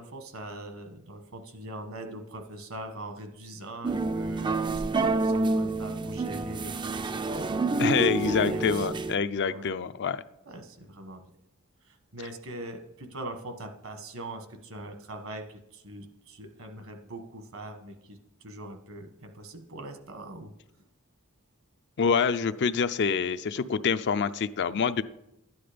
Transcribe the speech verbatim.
Dans le fond, ça, dans le fond, tu viens en aide aux professeurs en réduisant pour gérer. Exactement, exactement, ouais. Ouais, c'est vraiment bien. Mais est-ce que, puis toi, dans le fond, ta passion, est-ce que tu as un travail que tu, tu aimerais beaucoup faire, mais qui est toujours un peu impossible pour l'instant? Ou... Ouais, je peux dire c'est c'est ce côté informatique là. Moi, de-